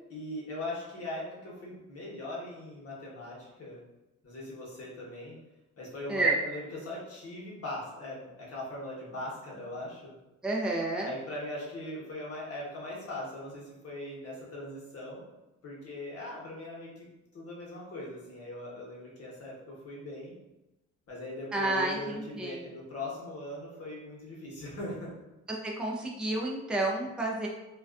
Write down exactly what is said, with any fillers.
E eu acho que a época que eu fui melhor em matemática, não sei se você também, mas foi uma época que eu É. lembro que eu só tive Bhask eh, aquela fórmula de Bhaskara, eu acho. Aham. Aí pra mim acho que foi a mai a época mais fácil, eu não sei se foi nessa transição, porque, ah, pra mim era meio que tudo a mesma coisa, assim, aí eu eu lembro que essa época eu fui bem, mas aí Ah, depois, ano que entendi. vem no próximo ano foi muito difícil. Você conseguiu então fazer